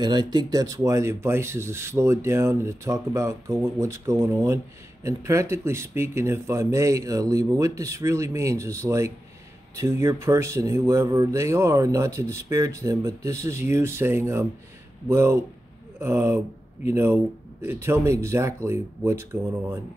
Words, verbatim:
And I think that's why the advice is to slow it down and to talk about go, what's going on. And practically speaking, if I may, uh, Libra, what this really means is like to your person, whoever they are, not to disparage them, but this is you saying, um, well, uh, you know, tell me exactly what's going on.